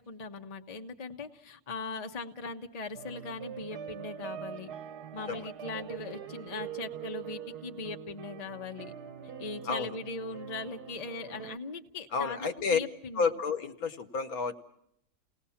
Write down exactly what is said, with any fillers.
కుంటామనమాట. ఎందుకంటే ఆహ్, సంక్రాంతికి అరిసెలు గాని బియ్యం పిండే కావాలి. మామూలుగా నిజమండి. ఇట్లాంటివి చిన్న ఆహ్, చెక్కలు వీటికి బియ్యం పిండే గావాలి. ఈ అవును. చలివిడి ఉండ్రాళ్ళకి ఏ అ అన్నిటికి అవును. దాదాపు అయితే బియ్యం ఇంట్లో పిండి. ఇప్పుడు ఇంట్లో శుభ్రం కావచ్చు